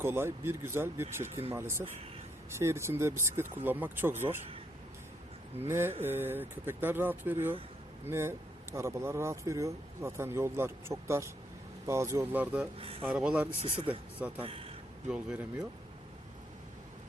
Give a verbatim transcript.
kolay, bir güzel, bir çirkin maalesef. Şehir içinde bisiklet kullanmak çok zor. Ne e, köpekler rahat veriyor, ne arabalar rahat veriyor. Zaten yollar çok dar. Bazı yollarda arabalar istese de zaten yol veremiyor.